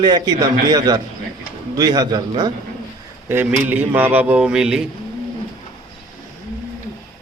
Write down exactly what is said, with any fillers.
একই দাম দুই হাজার দুই হাজার না, মিলি মা বাবাও মিলি।